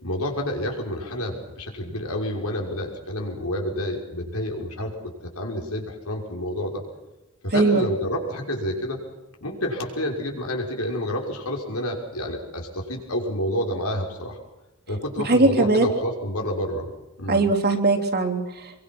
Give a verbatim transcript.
الموضوع بدأ ياخد منحنى بشكل كبير أوي، وأنا بدأت فعلًا من جوايا باتضايق باتضايق ومش عارف كنت هاتعامل إزاي باحترام في الموضوع ده، ففعلًا أيوه. لو جرّبت حاجة زي كده ممكن حرفيًا تجيب معايا نتيجة، لإني ما جرّبتش خالص إن أنا يعني أستفيض أوي في الموضوع ده معاها بصراحة، أنا كنت واخد وحاجة الموضوع كده كمان وخلاص من برّه، برّه. أيوه إمم. فاهماك فعلًا.